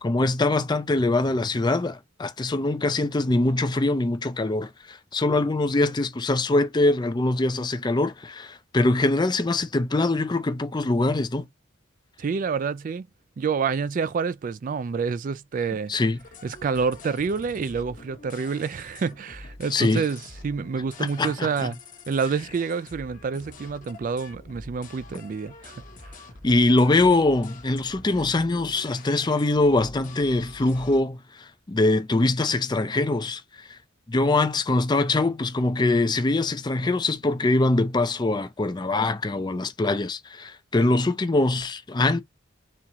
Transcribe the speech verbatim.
Como está bastante elevada la ciudad, hasta eso nunca sientes ni mucho frío ni mucho calor. Solo algunos días tienes que usar suéter, algunos días hace calor, pero en general se me hace templado. Yo creo que en pocos lugares, ¿no? Sí, la verdad sí. Yo vaya en Ciudad Juárez, pues no, hombre, es este, Sí, es calor terrible y luego frío terrible. sí. Entonces, sí, me, me gusta mucho esa. En las veces que he llegado a experimentar ese clima templado, me, me sí me da un poquito de envidia. Y lo veo en los últimos años, hasta eso ha habido bastante flujo de turistas extranjeros. Yo antes, cuando estaba chavo, pues como que si veías extranjeros es porque iban de paso a Cuernavaca o a las playas. Pero en los últimos años,